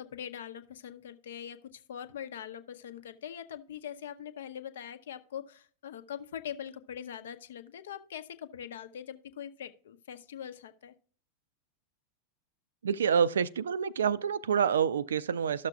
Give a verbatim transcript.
कपड़े डालना पसंद करते हैं या कुछ फॉर्मल डालना पसंद करते हैं, या तब भी जैसे आपने पहले बताया कि आपको कंफर्टेबल कपड़े ज़्यादा अच्छे लगते हैं, तो आप कैसे कपड़े डालते हैं जब भी कोई फेस्टिवल्स आता है? देखिए अ, फेस्टिवल में क्या होता है ना, थोड़ा अ, ओकेशन हो ऐसा